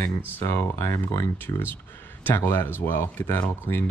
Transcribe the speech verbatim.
So I am going to as tackle that as well, get that all cleaned.